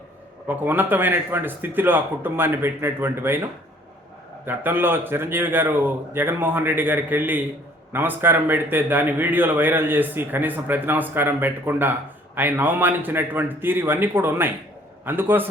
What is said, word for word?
ఒక ఉన్నతమైనటువంటి స్థితిలో ఆ కుటుంబాన్ని పెట్టినటువంటి వైను. గతంలో చిరంజీవి గారు జగన్మోహన్ రెడ్డి గారికి వెళ్ళి నమస్కారం పెడితే దాని వీడియోలు వైరల్ చేసి కనీసం ప్రతి నమస్కారం పెట్టకుండా ఆయన అవమానించినటువంటి తీరు ఇవన్నీ కూడా ఉన్నాయి. అందుకోసం